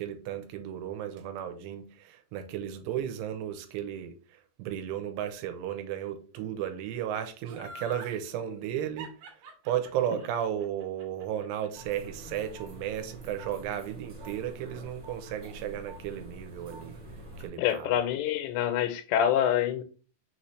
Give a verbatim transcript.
aquele tanto que durou, mas o Ronaldinho, naqueles dois anos que ele brilhou no Barcelona e ganhou tudo ali, eu acho que aquela versão dele, pode colocar o Ronaldo C R sete, o Messi para jogar a vida inteira, que eles não conseguem chegar naquele nível ali. Que ele É, tá. pra mim, na, na escala,